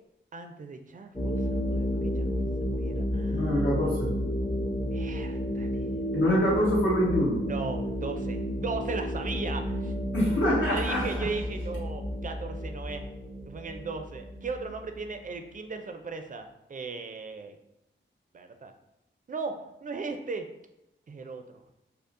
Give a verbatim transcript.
antes de Jack Russell o después que Jack Russell subiera. No, en el catorce. Mierdale. ¿No en el catorce fue el veintiuno? No, doce. doce la sabía. Ya dije, yo dije, no, catorce no es. Fue en el doce. ¿Qué otro nombre tiene el Kinder Sorpresa? Eh... ¿Verdad? No, no es este. Es el otro.